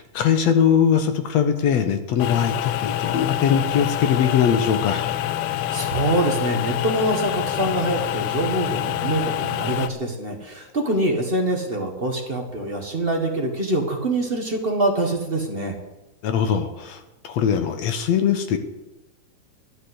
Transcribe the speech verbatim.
会社の噂と比べてネットの場合ってどんな点に気をつけるべきなんでしょうか？そうですね。ネットの噂拡散が早くて情報源が不明だとなりがちですね。特に エスエヌエス では公式発表や信頼できる記事を確認する習慣が大切ですね。なるほど。ところであの エスエヌエス で